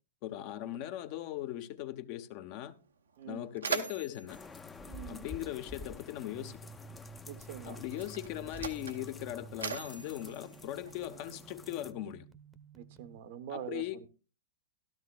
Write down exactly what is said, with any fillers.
ஒரு அரை மணி நேரம் ஏதோ ஒரு விஷயத்த பத்தி பேசுறோம்னா, ம். நமக்கு டேக் அவேஸ் என்ன? அப்படிங்கிற விஷயத்த பத்தி நம்ம யோசிக்கணும். நிச்சயமா. அப்படி யோசிக்கிற மாரி இருக்கிற இடத்துல தான் வந்து உங்களால புரொடக்டிவா, கன்ஸ்ட்ரக்டிவா இருக்க முடியும். நிச்சயமா. ரொம்ப அப்படி அழகா சொன்னீங்க.